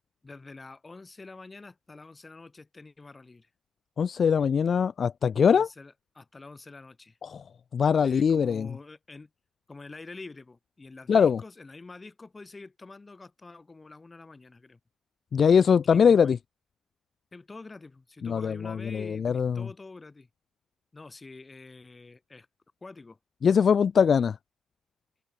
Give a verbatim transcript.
Desde las once de la mañana hasta las once de la noche tenéis barra libre. ¿once de la mañana hasta qué hora? once, hasta las once de la noche. Oh, barra eh, libre. Como en, como en el aire libre, po. Y en las claro. discos, en las mismas discos podéis seguir tomando hasta como las una de la mañana, creo. Ya, y eso también es gratis. Todo es gratis, po. Si no te una vez, todo, todo gratis. No, sí, eh, es acuático. ¿Y ese fue Punta Cana?